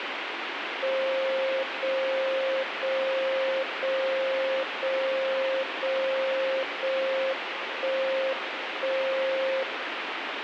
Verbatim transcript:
(no speech)